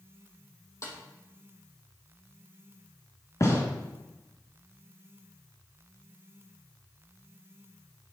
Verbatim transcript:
(no speech)